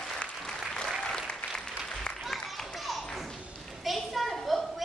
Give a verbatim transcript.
Based on a book